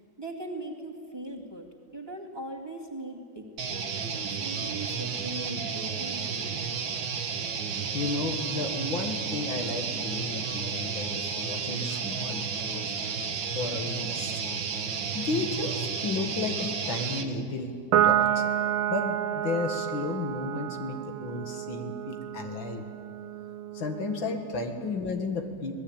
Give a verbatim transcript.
They can make you feel good. You don't always need big plans. You know, the one thing I like doing at night is watching small animals for a week. They just look like a tiny little dots, but their slow movements make the whole scene feel alive. Sometimes I try to imagine the people